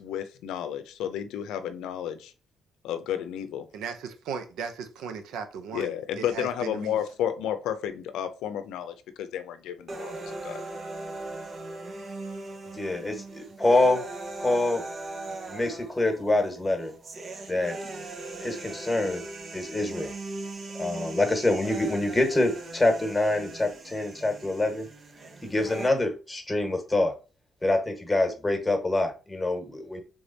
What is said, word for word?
with knowledge. So they do have a knowledge of good and evil. And that's his point. That's his point in chapter one. Yeah, and, but they don't have a more for, more perfect uh, form of knowledge because they weren't given the fullness of God. Yeah, it's Paul. Paul makes it clear throughout his letter that his concern is Israel. Um, like I said, when you get, when you get to chapter nine and chapter ten and chapter eleven, he gives another stream of thought that I think you guys break up a lot. You know, we